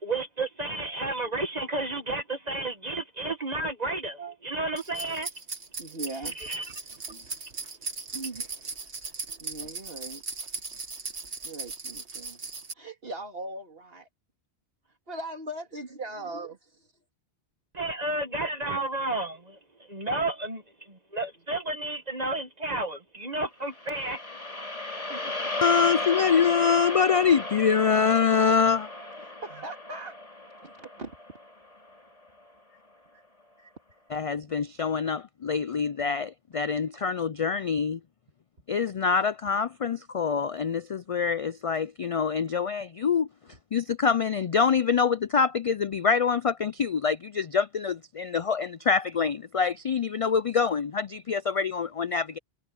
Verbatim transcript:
with the same admiration because you got the same gift, if not greater. You know what I'm saying? Yeah. Yeah, you're right. You're right, Tamika. Y'all all right. But I love it, y'all. Uh, got it all wrong. No, um, Silver needs to know his powers. You know what I'm saying? That has been showing up lately, that that internal journey is not a conference call. And this is where it's like, you know, and Joanne, you used to come in and don't even know what the topic is and be right on fucking cue. Like, you just jumped in the in the in the traffic lane. It's like she didn't even know where we going. Her G P S already on, on navigation.